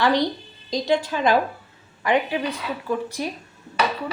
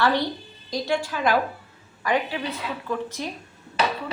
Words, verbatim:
আমি এটা ছাড়াও আরেকটা বিস্কুট করছি। দেখুন